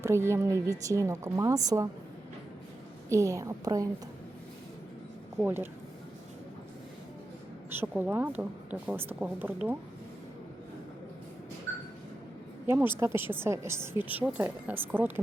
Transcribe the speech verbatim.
приємний відтінок масла і принт, колір шоколаду, до якогось такого бордо. Я можу сказати, що це світшоти з коротким